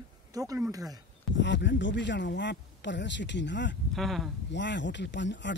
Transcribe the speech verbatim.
दो किलोमीटर है। आपने धोबी जाना, वहाँ पर है सिटी ना। हाँ हाँ। वहाँ है होटल पाँच आठ